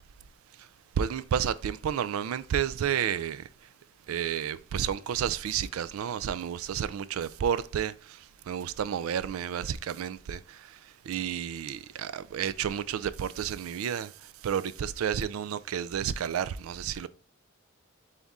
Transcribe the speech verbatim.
Pues mi pasatiempo normalmente es de, eh, pues son cosas físicas, ¿no? O sea, me gusta hacer mucho deporte, me gusta moverme básicamente y ah, he hecho muchos deportes en mi vida, pero ahorita estoy haciendo uno que es de escalar, no sé si lo...